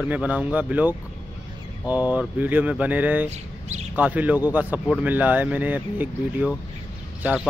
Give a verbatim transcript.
मैं बनाऊंगा ब्लॉग और वीडियो में बने रहे। काफ़ी लोगों का सपोर्ट मिल रहा है। मैंने अभी एक वीडियो चार